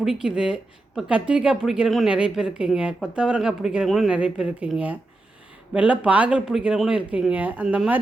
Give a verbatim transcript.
பிடிக்குது. இப்போ கத்திரிக்காய் பிடிக்கிறவங்களும் நிறைய பேர் இருக்கீங்க, கொத்தவரங்காய் பிடிக்கிறவங்களும் நிறைய பேர் இருக்கீங்க, வெள்ளை பாகல் பிடிக்கிறவங்களும் இருக்கீங்க. அந்த மாதிரி